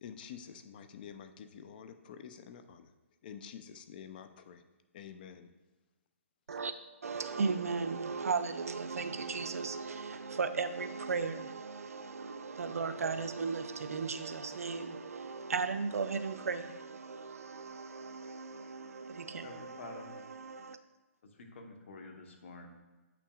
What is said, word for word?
In Jesus' mighty name, I give you all the praise and the honor. In Jesus' name I pray. Amen. Amen. Hallelujah. Thank you, Jesus, for every prayer that, Lord God, has been lifted in Jesus' name. Adam, go ahead and pray, if you can. Father, as we come before you this morning,